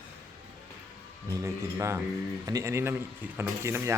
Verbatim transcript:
มีอะไรกินบ้างอันนี้อันนี้น้ำขนมจีนน้ำยา